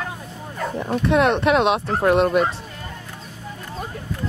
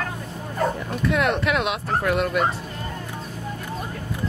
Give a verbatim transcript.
Yeah, I'm kind of kind of lost him for a little bit.